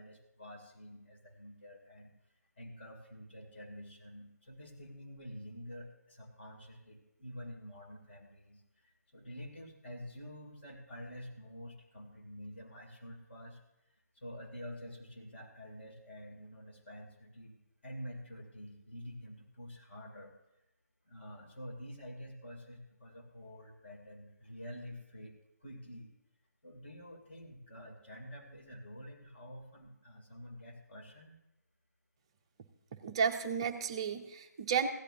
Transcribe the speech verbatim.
just was seen as the leader and anchor of future generation. So this thinking will linger subconsciously even in modern families. So relatives assume that eldest most complete major milestone first. So uh, they also associate the eldest and you know responsibility and maturity, leading them to push harder. Uh, so these ideas persist because of old pattern rarely fade quickly. So do you think uh, gender plays a role in how often uh, someone gets questioned? Definitely. Gen